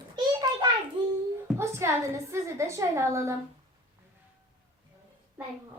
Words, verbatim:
Bir de geldim. Hoş geldiniz. Sizi de şöyle alalım. Ben